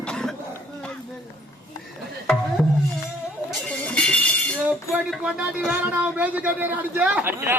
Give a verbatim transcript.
எப்படி கொண்டாடி வேற நான் பேசி கேட்டேன் அடிச்சா